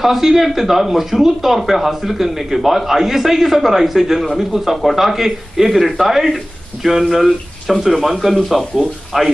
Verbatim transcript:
फांसी का इक़्तिदार मशरूत तौर पर हासिल करने के बाद आई एस आई के सरबराही से जनरल हमीद गुल साहब को हटा के एक रिटायर्ड जनरल शमसुल रहमान कल्लू साहब को आई